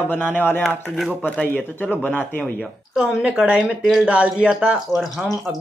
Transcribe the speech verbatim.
बनाने वाले हैं, आप सभी को पता ही है। तो चलो बनाते हैं भैया। तो हमने कढ़ाई में तेल डाल दिया था और हम अब